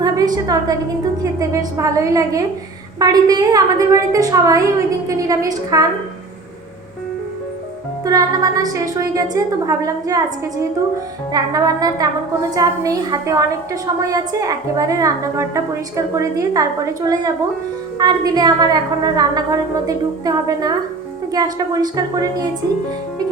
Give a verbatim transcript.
ভাবে সে তরকারি কিন্তু খেতে বেশ ভালোই লাগে। বাড়িতে আমাদের বাড়িতে সবাই ওই দিনকে নিরামিষ খান। তো রান্নাবান্না শেষ হয়ে গেছে, তো ভাবলাম যে আজকে যেহেতু রান্নাবান্নার তেমন কোনো চাপ নেই, হাতে অনেকটা সময় আছে, একেবারে রান্নাঘরটা পরিষ্কার করে দিয়ে তারপরে চলে যাব। আর দিলে আমার এখন আর রান্নাঘরের মধ্যে ঢুকতে হবে না। তো গ্যাসটা পরিষ্কার করে নিয়েছি।